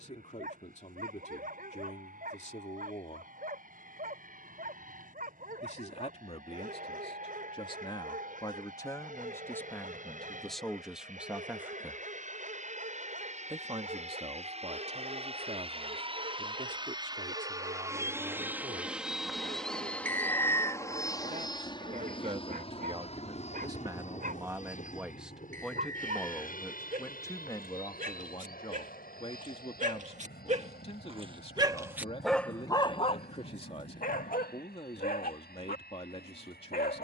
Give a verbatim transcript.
encroachments on liberty during the Civil War. This is admirably instanced just now by the return and disbandment of the soldiers from South Africa. They find themselves by tens of thousands in desperate straits in the army of Without going further into the argument, this man on the Mile End Waste pointed the moral that when two men were after the one job, wages were bound to fall. Tins of industry are forever belittling and criticising all those laws made by legislatures